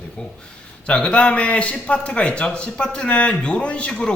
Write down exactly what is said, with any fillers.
되고, 자, 그 다음에 C 파트가 있죠. C 파트는 이런 식으로